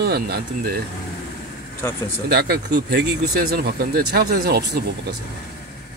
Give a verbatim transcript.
안, 안 뜬대. 차압 센서. 근데 아까 그 배기구 센서는 바꿨는데 차압 센서는 없어서 못 바꿨어.